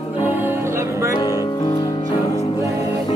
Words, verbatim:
Love you, bro.